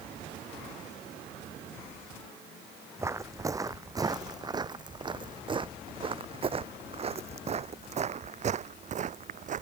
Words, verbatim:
(no speech)